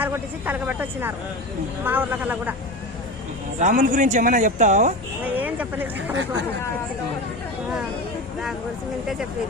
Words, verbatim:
కొట్టించి తలకబెట్టి వచ్చినారు మా ఊర్ల కల్లా కూడా. రాముని గురించి ఏమైనా చెప్తావా? ఏం చెప్పలేదు, దాని గురించి ఇంతే చెప్పేది.